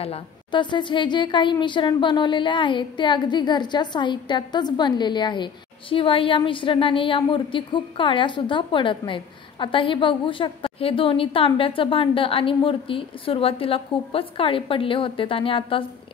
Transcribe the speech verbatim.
तसेच हे जे काही मिश्रण बनवलेले आहे ते अगदी घरच्या साहित्यातच बनलेले आहे. शिवाय या मिश्रणाने या मूर्ती खूप काळ्या सुद्धा पडत नाहीत. आता हे बघू शकता, हे दोन्ही तांब्याचं भांड आणि मूर्ती सुरुवातीला खूपच काळे पडले होते आणि आता